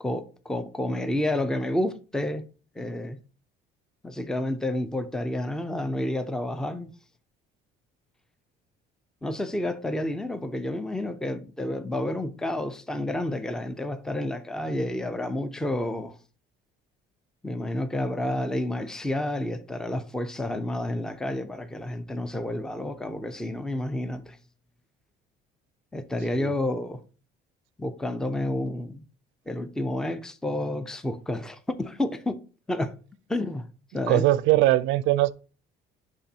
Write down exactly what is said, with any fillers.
co co comería lo que me guste, eh, básicamente no importaría nada, no iría a trabajar. No sé si gastaría dinero, porque yo me imagino que debe, va a haber un caos tan grande que la gente va a estar en la calle y habrá mucho, me imagino que habrá ley marcial y estarán las Fuerzas Armadas en la calle para que la gente no se vuelva loca, porque si no, imagínate. Estaría yo buscándome un, el último Xbox, buscando... Cosas que realmente nos